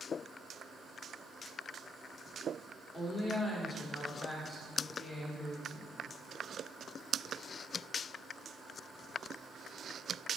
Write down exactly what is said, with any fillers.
Only I answer Halifax with the angry.